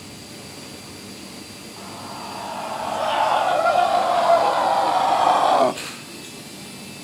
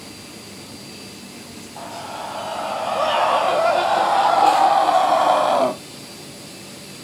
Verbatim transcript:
(no speech)